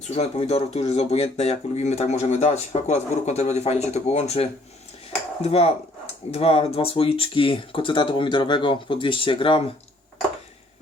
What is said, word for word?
suszone pomidorów, to już jest obojętne, jak lubimy, tak możemy dać. Akurat z borówką też będzie fajnie się to połączy. Dwa, dwa, dwa słoiczki koncentratu pomidorowego po dwieście gramów.